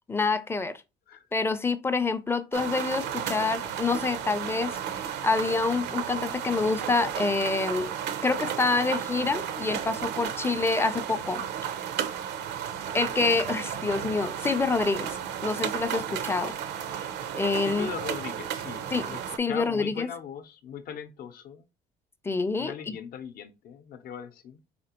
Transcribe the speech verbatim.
Nada que ver. Pero sí, por ejemplo, tú has debido escuchar, no sé, tal vez había un, un cantante que me gusta, eh, creo que está de gira y él pasó por Chile hace poco. El que, ay, Dios mío, Silvio Rodríguez, no sé si lo has escuchado. Él, Silvio Rodríguez, sí. sí, Lo he Silvio escuchado, muy Rodríguez, buena voz, muy talentoso, una sí, y leyenda viviente, me atrevo a decir.